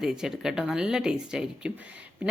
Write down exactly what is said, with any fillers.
തേച്ചെടുക്കാം കേട്ടോ. നല്ല ടേസ്റ്റ് ആയിരിക്കും. പിന്നെ